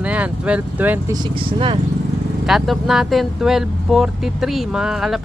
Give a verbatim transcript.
Na yan, twelve twenty-six na. Cut off natin twelve forty-three mga kalapit.